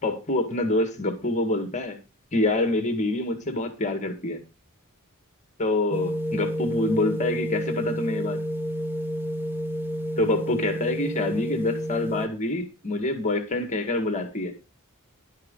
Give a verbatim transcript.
पप्पू अपने दोस्त गप्पू को बोलता है कि यार मेरी बीवी मुझसे बहुत प्यार करती है। तो गप्पू पू- बोलता है कि कैसे पता तुम्हें ये बात। तो पप्पू कहता है कि शादी के दस साल बाद भी मुझे बॉयफ्रेंड कहकर बुलाती है।